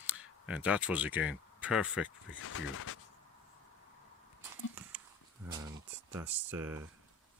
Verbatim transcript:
And that was again perfect view. And that's the